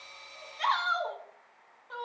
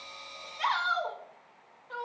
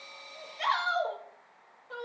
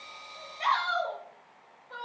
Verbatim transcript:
No!